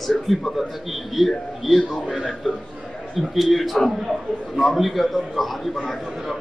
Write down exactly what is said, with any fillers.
Actually पता था कि ये ये दो मेन एक्टर इनके लिए फिल्म। तो नॉर्मली क्या होता है, कहानी बनाते हो फिर